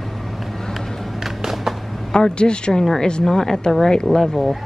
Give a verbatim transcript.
Our disc drainer is not at the right level.